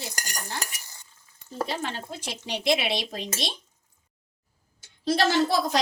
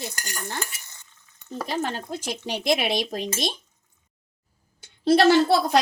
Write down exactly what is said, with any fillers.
వేసుకుంటున్నా. ఇంకా మనకు చట్నీ అయితే రెడీ అయిపోయింది. ఇంకా మనకు ఒక